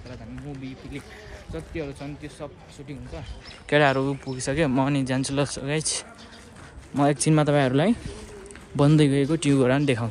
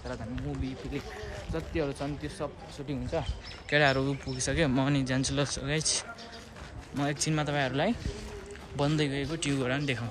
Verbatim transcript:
तर हामी movie film जतिहरू छन् त्यो सब सुटिङ हुन्छ। केटाहरू पुगिसक्यो, म अनि जान्छु ल गाइस। म एकछिनमा तपाईँहरूलाई बन्दै गएको ट्युबहरू पनि देखाउँछु।